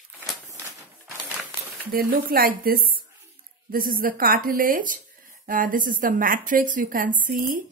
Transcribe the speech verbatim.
They look like this. This is the cartilage. Uh, this is the matrix, you can see.